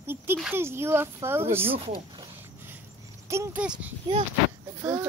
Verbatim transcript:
We think there's U F Os. There's U F O. Think there's U F O.